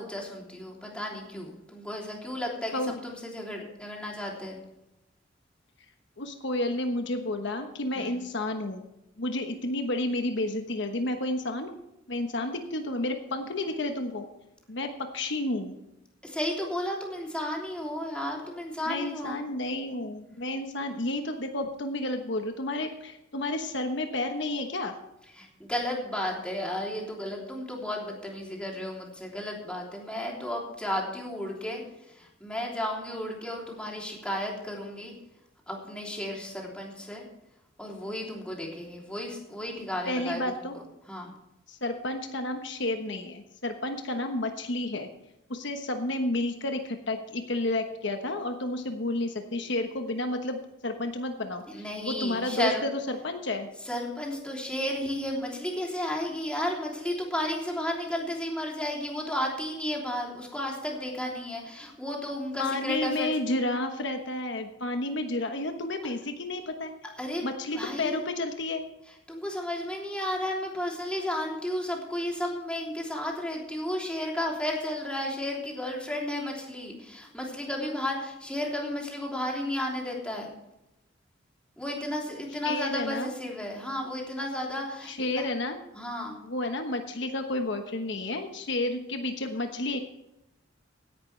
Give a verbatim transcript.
सोचा सुनती हो, पता नहीं क्यों तुमको ऐसा क्यों लगता है कि सब तुमसे झगड़ झगड़ना चाहते हैं। उस कोयल ने मुझे बोला कि मैं हम्म। इंसान हूँ, मुझे इतनी बड़ी मेरी बेइज्जती कर दी। मैं कोई इंसान हूँ? मैं इंसान दिखती हूँ तुम्हें? मेरे पंख नहीं दिख रहे तुमको? मैं पक्षी हूँ। सही तो बोला, तुम इंसान ही हो यार, तुम मैं इंसान ही हो। इंसान नहीं हूँ, मैं इंसान, यही तो देखो, अब तुम भी गलत बोल रहे हो। तुम्हारे तुम्हारे सर में पैर नहीं है क्या? गलत बात है यार, ये तो गलत, तुम तो बहुत बदतमीजी कर रहे हो मुझसे, गलत बात है। मैं तो अब जाती हूँ उड़ के, मैं जाऊंगी उड़ के और तुम्हारी शिकायत करूंगी अपने शेर सरपंच से, और वही तुमको देखेंगे, वही वही ठिकाने पहली लगाएगा बात तो, तुमको। हाँ। सरपंच का नाम शेर नहीं है, सरपंच का नाम मछली है। उसे सबने मिलकर इकट्ठा इलेक्ट किया था, और तुम उसे भूल नहीं सकती। शेर को बिना मतलब सरपंच मत बनाओ। वो नहीं तुम्हारा दोस्त शर है तो सरपंच है। सरपंच तो शेर ही है, मछली कैसे आएगी यार? मछली तो पानी से बाहर निकलते से ही मर जाएगी, वो तो आती ही नहीं है बाहर, उसको आज तक देखा नहीं है। वो तो उनका सीक्रेट पानी अफेयर। में जिराफ रहता है, पानी में जिराफ, यार तुम्हें बेसिक ही नहीं पता है। अरे मछली तो भाई, पैरों पे चलती है। तुमको समझ में नहीं आ रहा है, मैं पर्सनली जानती हूँ सबको, ये सब मैं इनके साथ रहती हूँ। शेर का अफेयर चल रहा है, शेर की गर्लफ्रेंड है मछली। मछली कभी बाहर, शेर कभी मछली को बाहर ही नहीं आने देता है। वो इतना इतना शेर ज्यादा है ना, पॉसेसिव है, हाँ वो इतना ज्यादा, शेर इतना। है ना, हाँ। वो है ना, मछली का कोई बॉयफ्रेंड नहीं है। शेर के पीछे मछली